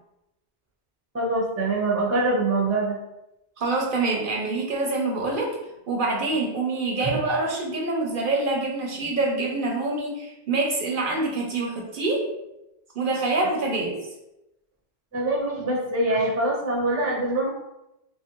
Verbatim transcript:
خلاص تمام، هبقى اجرب الموضوع ده. خلاص تمام، اعمليه كده زي ما بقولك. وبعدين قومي جايبه بقى رشه جبنه موتزاريلا، جبنه شيدر، جبنه رومي، ميكس اللي عندك هاتيه وحطيه ودخليها البوتاجاز. تمام مش بس يعني خلاص، هو انا اقدم لهم